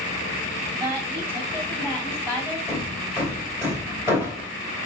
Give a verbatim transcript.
Uh, you took this and that in spider?